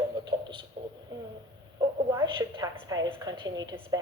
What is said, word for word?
on the top to support them. Mm. Why should taxpayers continue to spend